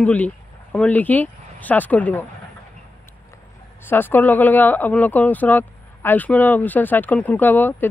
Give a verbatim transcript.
বুলি আপুনি লিখি সার্চ কৰি দিব। সার্চ কৰাৰ লগে লগে আপোনালোকৰ ওচৰত আয়ুষ্মানৰ অফিচিয়েল সাইটখন খোল খাব।